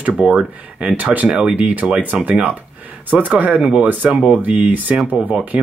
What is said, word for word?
board and touch an L E D to light something up. So let's go ahead and we'll assemble the sample volcano